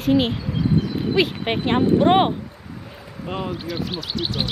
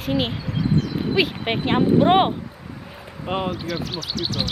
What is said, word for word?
Sini. Wih, banyak nyamuk, bro. Oh, tinggal mosquito.